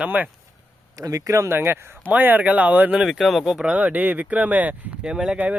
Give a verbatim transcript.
நம்ம விக்ரம் தாங்க. மாயார்கள் அவர் தானே விக்ரமை கூப்பிட்றாங்க. டே விக்ரமே என் மேலே கை